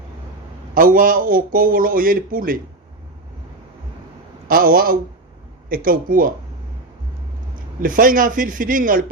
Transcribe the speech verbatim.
Au a o kou lo o yeli pule. A o au e kaukua. Le whainga whiriwhiringa